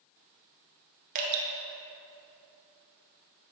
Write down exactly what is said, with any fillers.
(no speech)